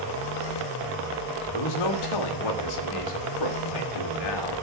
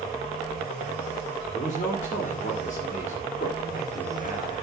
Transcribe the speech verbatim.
There was no telling what this amazing crook might do now.